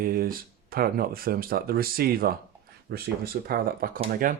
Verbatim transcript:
is power, not the thermostat, the receiver. Receiver, so power that back on again.